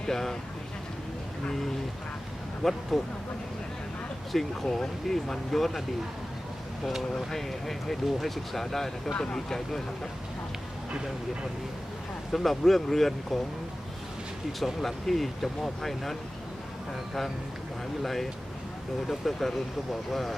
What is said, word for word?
จะมีวัตถุสิ่งของที่มันย้อนอดีตพอให้ให้ให้ดูให้ศึกษาได้นะครับก็ดีใจด้วยนะครับที่ได้เรียนวันนี้สำหรับเรื่องเรือนของอีกสองหลังที่จะมอบให้นั้นทางมหาวิทยาลัยโดยดร.การุณก็บอกว่า